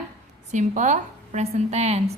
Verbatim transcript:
simple present tense.